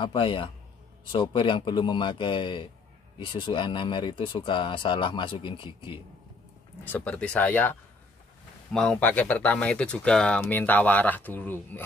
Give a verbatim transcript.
apa ya, sopir yang belum memakai Isuzu N M R itu suka salah masukin gigi. Seperti saya mau pakai pertama itu juga minta warah dulu,